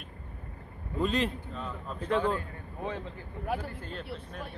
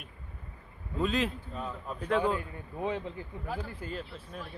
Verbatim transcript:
गोली इधर को दो है बल्कि जल्दी से ये प्रश्न है